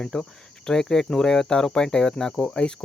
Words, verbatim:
strike rate ನೂರ ಐವತ್ತಾರು point ಐವತ್ನಾಲ್ಕು, ಐ ಸ್ಕೋರ್